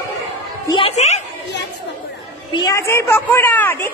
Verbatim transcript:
কি আছে? পেঁয়াজের পকোড়া।